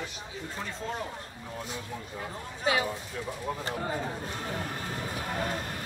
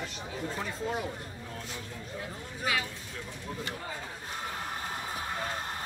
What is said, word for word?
The twenty-four hours? No, no, it's one shot. No, no, eleven hours.